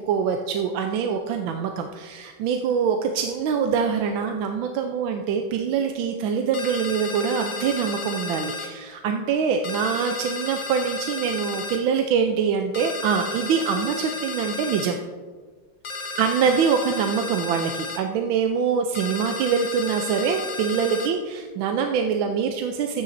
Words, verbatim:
కోవచ్చు అనే ఒక నమ్మకం. మీకు ఒక చిన్న ఉదాహరణ, నమ్మకము అంటే పిల్లలకి తల్లిదండ్రుల మీద కూడా అంతే నమ్మకం ఉండాలి. అంటే నా చిన్నప్పటి నుంచి నేను పిల్లలకి ఏంటి అంటే ఇది అమ్మ చెప్పిందంటే నిజం అన్నది ఒక నమ్మకం వాళ్ళకి. అంటే మేము సినిమాకి వెళ్తున్నా సరే పిల్లలకి, నాన్న మేము ఇలా మీరు చూసే